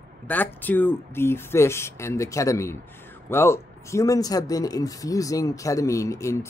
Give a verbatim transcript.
Back to the fish and the ketamine. Well, humans have been infusing ketamine into